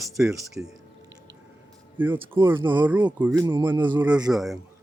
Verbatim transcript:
Стирський. І от кожного року він у мене з урожаєм.